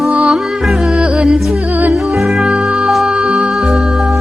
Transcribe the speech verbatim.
หอมรื่นชื่น